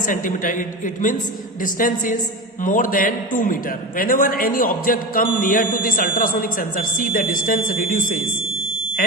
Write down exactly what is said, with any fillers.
centimeter. It, it means distance is more than two meter. Whenever any object come near to this ultrasonic sensor, see the distance reduces.